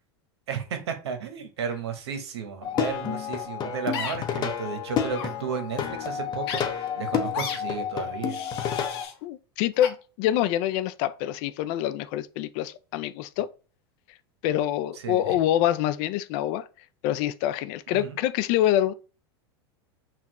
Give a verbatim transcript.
Hermosísimo, hermosísimo. De las mejores que he visto. De hecho, creo que estuvo en Netflix hace poco. Desconozco si sigue todavía. Sí, to- ya no, ya no, ya no está, pero sí, fue una de las mejores películas a mi gusto. Pero, o, Sí. o ovas más bien, es una ova, pero sí estaba genial. Creo, Ujú. creo que sí le voy a dar un,